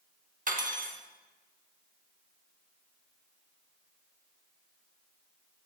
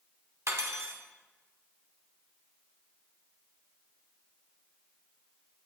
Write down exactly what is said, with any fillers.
(no speech)